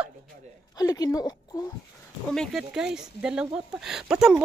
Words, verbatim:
Hala, kinuok ko. Oh my God, guys. Dalawa pa. Patambo.